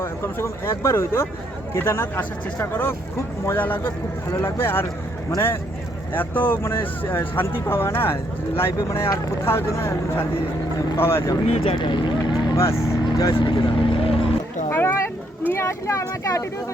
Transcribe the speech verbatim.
কমসে কম একবার হইতো কেদারনাথ আসার চেষ্টা করো, খুব মজা লাগবে, খুব ভালো লাগবে। আর মানে এত মানে শান্তি পাওয়া না লাইফে, মানে আর কোথাও যেন এরকম শান্তি পাওয়া যাবে জায়গায়। বাস জয় শ্রী কেদারনাথ।